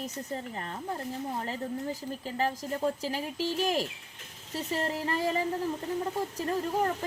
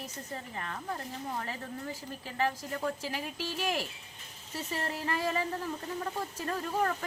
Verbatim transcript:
sister ഞാൻ പറഞ്ഞു മോളെ ഇതൊന്നും വിഷമിക്കേണ്ട ആവശ്യമില്ല, കൊച്ചിനെ കിട്ടിയില്ലേ, സിസേറിയനായാലും എന്താ നമുക്ക് നമ്മുടെ കൊച്ചിന് ഒരു കുഴപ്പം